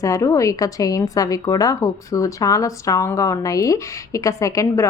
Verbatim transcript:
ఇక చైన్స్ అవి కూడా హుక్స్ చాలా స్ట్రాంగ్గా ఉన్నాయి. ఇక సెకండ్ బ్రౌజ్